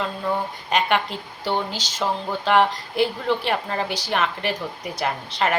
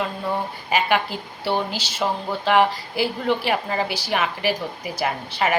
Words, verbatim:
জন্য একাকিত্ব, নিঃসঙ্গতা এইগুলোকে আপনারা বেশি আঁকড়ে ধরতে চান সারা